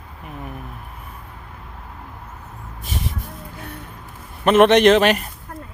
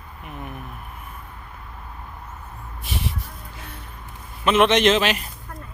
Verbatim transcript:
มันลดได้เยอะไหม